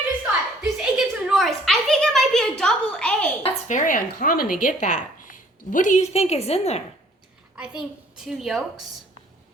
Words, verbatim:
I just got it. This A gets a Norris. I think it might be a double A. That's very uncommon to get that. What do you think is in there? I think two yolks.